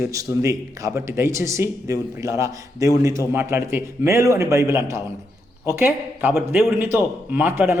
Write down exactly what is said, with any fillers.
తీర్చుతుంది. కాబట్టి దయచేసి దేవుని ప్రియులారా, దేవుడు నీతో మాట్లాడితే మేలు అని బైబిల్ అంటా ఉంది. ఓకే, కాబట్టి దేవుడు నీతో మాట్లాడ